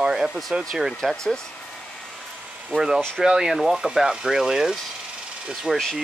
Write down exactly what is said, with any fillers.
Our episodes here in Texas, where the Australian Walkabout Grill is, is where she